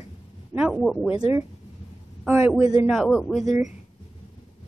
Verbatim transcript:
Not what wither. Alright, wither, not what wither.